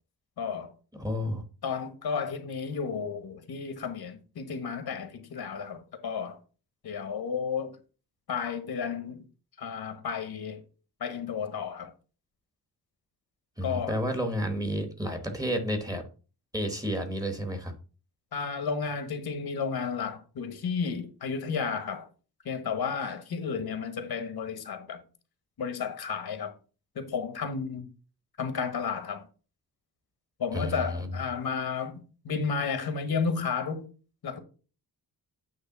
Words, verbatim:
ก็อ๋อตอนก็อาทิตย์นี้อยู่ที่เขมรจริงๆมาตั้งแต่อาทิตย์ที่แล้วแล้วครับแล้วก็เดี๋ยวปลายเดือนอ่าไปไปอินโดต่อครับก็อืมแปลว่าโรงงานมีหลายประเทศในแถบเอเชียนี้เลยใช่ไหมครับอ่าโรงงานจริงๆมีโรงงานหลักอยู่ที่อยุธยาครับเพียงแต่ว่าที่อื่นเนี่ยมันจะเป็นบริษัทแบบบริษัทขายครับคือผมทำทำการตลาดครับ ผมอืก็จะอ่ามมาบินมาเนี่ยคือมาเยี่ยมลูกค้าทุกหลัก